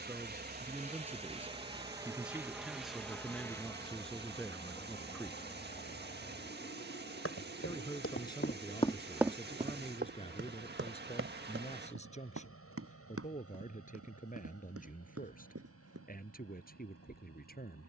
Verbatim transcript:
So the Invincibles. You can see the tents of the commanding officers over there by Bluff Creek. Harry heard from some of the officers that the army was gathered at a place called Manassas Junction, where Beauregard had taken command on June first, and to which he would quickly return.